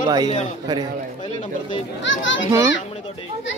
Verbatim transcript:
भाई है खरे पहले नंबर ते सामने ਤੁਹਾਡੇ